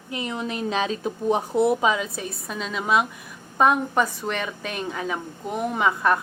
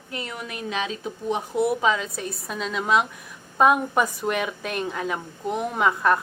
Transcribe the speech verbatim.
Ngayon ay narito po ako para sa isa na namang pangpaswerteng alam kong makaka